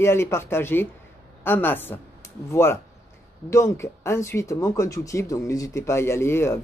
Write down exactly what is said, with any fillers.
et à les partager en masse. Voilà. Donc ensuite mon compte Utip, donc n'hésitez pas à y aller.